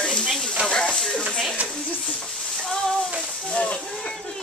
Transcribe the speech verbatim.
And then you go okay? Oh, it's so pretty.